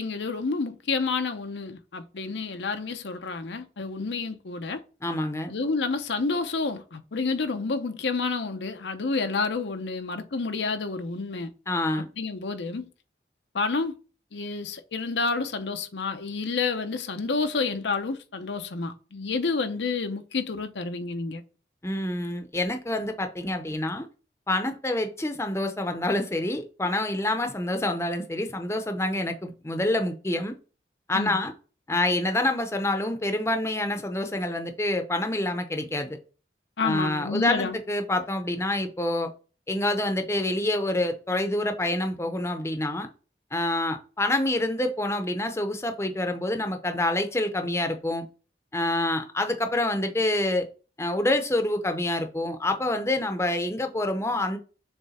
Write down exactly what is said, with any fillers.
அப்படிங்கிறது ரொம்ப முக்கியமான ஒண்ணு அப்படின்னு எல்லாருமே சொல்றாங்க. அது உண்மையும் கூட. ஆமாங்க. அதுவும் இல்லாம சந்தோஷம் அப்படிங்கிறது ரொம்ப முக்கியமான ஒன்று. அதுவும் எல்லாரும் ஒண்ணு மறக்க முடியாத ஒரு உண்மை. ஆ. அப்படிங்கும்போது, பணம் எஸ் இருந்தாலும் சந்தோஷமா? இல்ல வந்து சந்தோஷம் என்றாலும் சந்தோஷமா? எது வந்து முக்கியத்துவம் தருவீங்க நீங்க? ம். எனக்கு வந்து பார்த்தீங்க அப்டின்னா, பணத்த வச்சு சந்தோஷம் வந்தாலும் சரி, பணம் இல்லாம சந்தோஷம் வந்தாலும் சரி, சந்தோஷம் தாங்க எனக்கு முதல்ல முக்கியம். ஆனா, ம். அ என்னதான் நம்ம சொன்னாலும் பெரும்பான்மையான சந்தோஷங்கள் வந்துட்டு பணம் இல்லாம கிடைக்காது. ஆ ஆமாங்க. உண்மைதான். உதாரணத்துக்கு பார்த்தோம் அப்டின்னா, இப்போ எங்காவது வந்துட்டு வெளிய ஒரு தொலைதூர பயணம் போகணும் அப்டின்னா, ஆ பணம் இருந்து போனோம் அப்டின்னா, சொகுசா போயிட்டு வரும்போது நமக்கு அந்த அலைச்சல் கம்மியா இருக்கும். ஆ அதுக்கப்புறம் வந்துட்டு அ உடல் சோர்வு கம்மியா இருக்கும். அப்ப வந்து நம்ப எங்க போறோமோ,